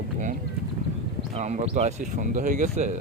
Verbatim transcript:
আমরা তো আসি সন্ধ্যা হয়ে গেছে,